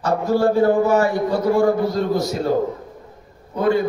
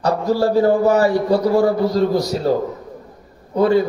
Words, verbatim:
আব্দুল্লাহ বিন উবাই কত বড় বুজুর্গ ছিল। ওরে